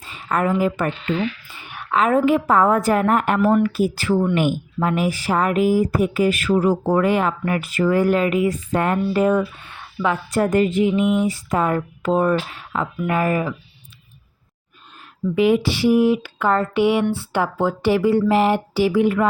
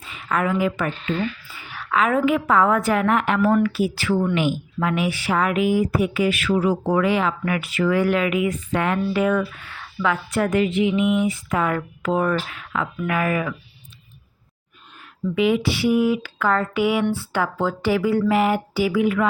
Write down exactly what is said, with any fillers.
আড়ংয়ে part two. আড়ংয়ে পাওয়া যায় না এমন কিছু নেই, মানে শাড়ি থেকে শুরু করে আপনার জুয়েলারি, স্যান্ডেল, বাচ্চাদের জিনিস, তারপর আপনার বেডশিট, কার্টেন্স, তারপর টেবিল ম্যাট, টেবিল